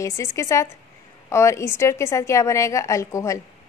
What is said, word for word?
Basis के साथ, और ईस्टर के साथ क्या बनाएगा, अल्कोहल।